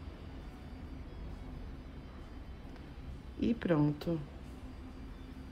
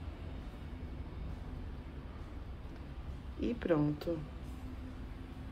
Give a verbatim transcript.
E pronto.